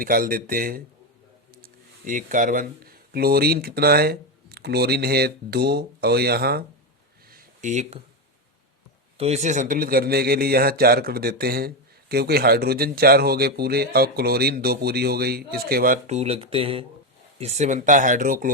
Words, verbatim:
निकाल देते हैं। एक कार्बन, क्लोरीन कितना है, क्लोरीन है दो और यहाँ एक, तो इसे संतुलित करने के लिए यहाँ चार कर देते हैं, क्योंकि हाइड्रोजन चार हो गए पूरे और क्लोरीन दो पूरी हो गई। इसके बाद टू लगते हैं, इससे बनता है हाइड्रोक्लोरीन।